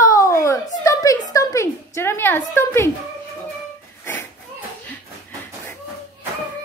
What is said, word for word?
Oh, stomping, stomping. Jeremiah, stomping.